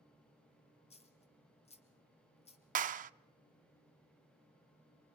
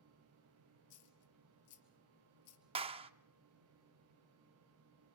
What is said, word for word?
(no speech)